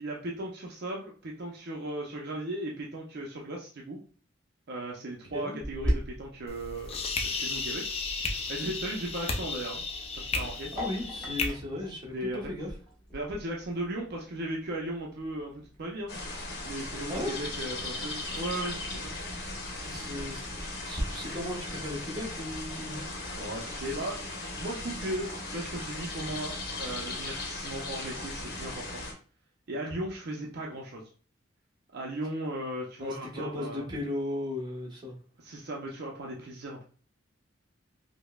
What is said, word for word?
Il y a pétanque sur sable, pétanque sur, euh, sur gravier et pétanque euh, sur glace, du coup. Euh, c'est les trois Ok. catégories de pétanque euh, chez nous au Québec. Et j'ai t'as vu, j'ai pas l'accent d'ailleurs. Ça t'a remarqué. Ah oui, c'est c'est vrai, j'avais Et en pas fait fait, gaffe. mais en fait j'ai l'accent de Lyon parce que j'ai vécu à Lyon un peu, un peu toute ma vie. Hein. Mais pour le Ah moment, au ouais? Québec, euh, c'est un peu. Ouais, ouais. C'est c'est comment tu préfères le Québec ou... Ouais. Et bah, moi je trouve que, là, comme je dis pour moi, euh, le divertissement pendant l'été, c'est plus important. Et à Lyon, je faisais pas grand chose. À Lyon, euh, tu Ah, vois, à c'était qu'à part, base de euh, pélo, euh, ça. c'est ça, mais tu vois, à part les plaisirs.